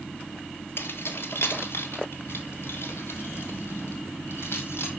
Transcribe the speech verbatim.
(no speech)